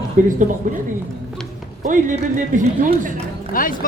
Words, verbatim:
Bilis tumakbo yan eh. Uy, level-level si Jules. Nice.